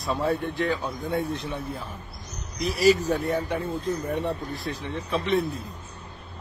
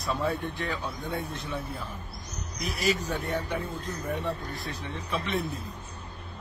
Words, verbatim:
समाजाचे ऑर्गनायझेशनां जी आहात ती एक जाली आनी तांणी वचून वेर्ना पुलीस स्टेशनाचेर कंप्लेन दिली।